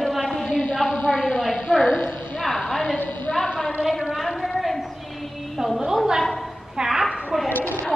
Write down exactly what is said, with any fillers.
Like to do the upper part of your leg first. Yeah, I just wrap my leg around her and she... So little left calf.